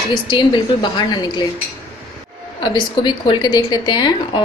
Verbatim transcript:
कि स्टीम बिल्कुल बाहर ना निकले। अब इसको भी खोल के देख लेते हैं और